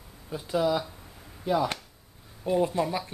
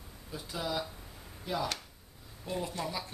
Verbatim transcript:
But uh, yeah, all of my muck